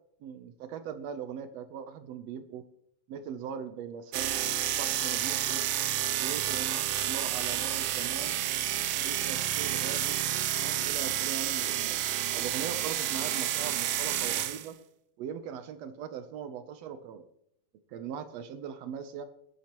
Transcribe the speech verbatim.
مم. فكتب بقى الأغنية بتاعت واحد بيبقوا مثل زهر البيلسان، واحد بيبقوا بيوتهم نور على نور الزمان، بيشرب كل هادي عن إلى آخره يعني من الأغنية. الأغنية ارتبطت معايا بمشاعر مختلطة ورهيبة، ويمكن عشان كانت وقت ألفين وأربعتاشر وكان كان الواحد في أشد الحماس يعني.